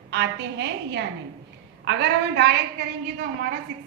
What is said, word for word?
आते हैं या नहीं। अगर हम डायरेक्ट करेंगे तो हमारा सिक्स